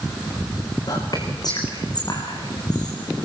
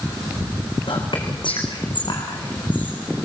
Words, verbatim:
Look into his eyes.